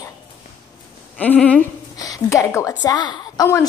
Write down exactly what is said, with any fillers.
Mm-hmm. Gotta go outside. I want